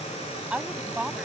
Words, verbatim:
I wouldn't bother